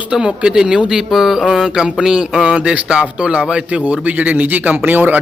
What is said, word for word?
ਦੋਸਤੋ ਮੌਕੇ ਤੇ ਨਿਊਦੀਪ ਕੰਪਨੀ ਦੇ ਸਟਾਫ ਤੋਂ ਇਲਾਵਾ ਇੱਥੇ ਹੋਰ ਵੀ ਜਿਹੜੇ ਨਿੱਜੀ ਕੰਪਨੀਆਂ ਔਰ